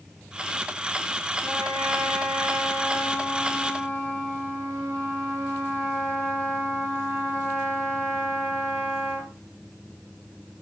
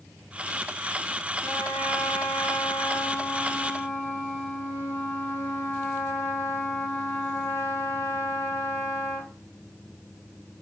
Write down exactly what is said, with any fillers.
(no speech)